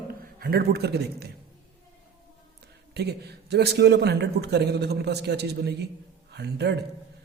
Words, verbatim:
Hundred put करके देखते हैं, ठीक है। जब एक्स की वैल्यू अपन हंड्रेड पुट करेंगे तो देखो अपने पास क्या चीज़ बनेगी, हंड्रेड